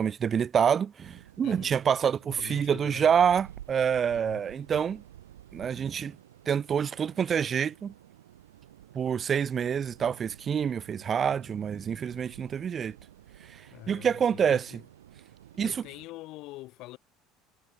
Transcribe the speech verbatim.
totalmente debilitado, eh, Hum, tinha passado por fígado já, eh, então né, a gente tentou de tudo quanto é jeito por seis meses e tal, fez químio, fez rádio, mas infelizmente não teve jeito. E o que ah, acontece? eu Isso tenho. Falando